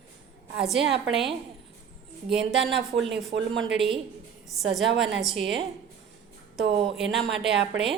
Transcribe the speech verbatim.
આજે આપણે ગેંદાના ફૂલની ફૂલ મંડળી સજાવવાના છીએ, તો એના માટે આપણે